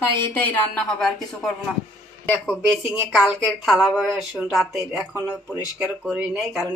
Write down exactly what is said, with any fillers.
তাই এটাই রান্না হবে, আর কিছু করবো না। দেখো বেসিং এ কালকের থালা বাসন রাতের এখনো পরিষ্কার করি নাই, কারণ